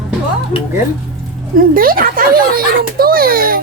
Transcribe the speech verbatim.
Google? Hindi, nakatayo na inom to eh.